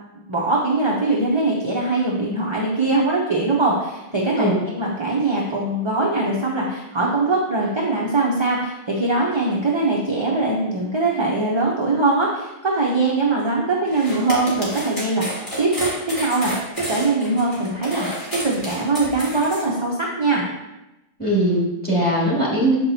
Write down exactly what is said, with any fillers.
bỏ, kiểu như là, ví dụ như thế hệ trẻ là hay dùng điện thoại này kia, hông có nói chuyện, đúng hông? Thì cái thời Ừ. điểm mà cả nhà cùng gói nè, rồi xong là hỏi công thức, rồi cách làm sao, làm sao, thì khi đó nha, những cái thế hệ trẻ với lại những cái thế hệ lớn tuổi hơn á, có thời gian để mà gắn kết với nhau nhiều hơn, rồi có thời gian là tiếp xúc với nhau nè, giúp đỡ nhau nhiều hơn, mình thấy là cái tình cảm á gắn bó rất là sâu sắc nha. Ừm, chà, rất là ý